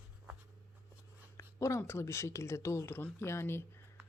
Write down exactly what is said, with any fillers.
orantılı bir şekilde doldurun. Yani